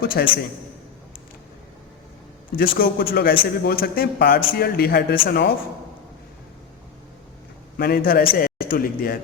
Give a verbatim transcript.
कुछ ऐसे, जिसको कुछ लोग ऐसे भी बोल सकते हैं पार्शियल डिहाइड्रेशन ऑफ, मैंने इधर ऐसे एच टू लिख दिया है,